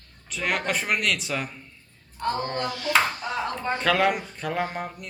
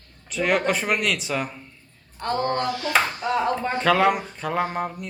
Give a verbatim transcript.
Czyli ośmiornica. Kalam, kalamarnica.